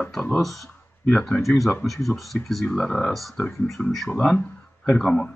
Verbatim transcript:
Talos milattan önce yüz altmış yüz otuz sekiz yılları arasında hüküm sürmüş olan Pergamon